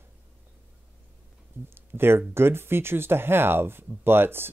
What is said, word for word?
they're good features to have, but